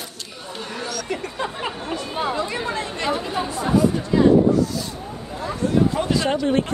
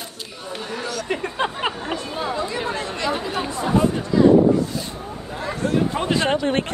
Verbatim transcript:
여기 보내는 게 여기 가운데.